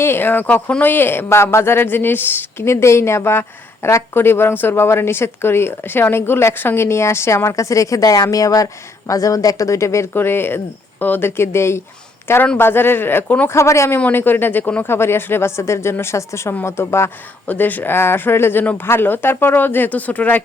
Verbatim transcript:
কখনোই বাজারের জিনিস কিনে দেই না বা রাগ করি, বরং ওর বাবারে নিষেধ করি। সে অনেকগুলো একসঙ্গে নিয়ে আসে, আমার কাছে রেখে দেয়, আমি আবার মাঝে মধ্যে একটা দুইটা বের করে ওদেরকে দেই। কারণ বাজারের কোনো খাবারই আমি মনে করি না যে কোনো খাবারই আসলে বাচ্চাদের জন্য স্বাস্থ্যসম্মত বা ওদের শরীরের জন্য ভালো। তারপরও যেহেতু ছোটরা